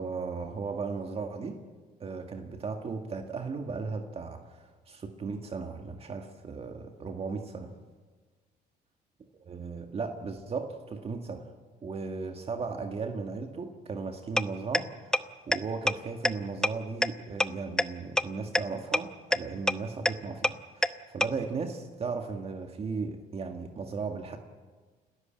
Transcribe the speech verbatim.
فهو بقى المزرعة دي آه، كانت بتاعته بتاعت أهله بقالها بتاع ستمائة سنة ولا مش عارف آه، أربعمائة سنة. آه، لا بالظبط تلتمية سنة. وسبع أجيال من عيلته كانوا ماسكين المزرعة. وهو كان خايف إن المزرعة دي آه، يعني الناس تعرفها لأن الناس هتطمع فيها. فبدأت ناس تعرف إن في يعني مزرعة بالحق.